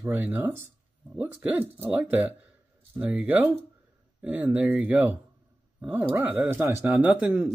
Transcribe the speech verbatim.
Really nice. It looks good. I like that. And there you go. And there you go. All right, that is nice. Now, nothing